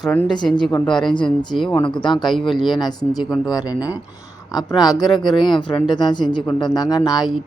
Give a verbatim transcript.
Friend செஞ்சு கொண்டு வரேன்னு செஞ்சு உனக்கு தான் கைவலியே நான் செஞ்சு கொண்டு வரேன்னு. அப்புறம் அகரகரையும் என் ஃப்ரெண்டு தான் செஞ்சு கொண்டு வந்தாங்க. நான்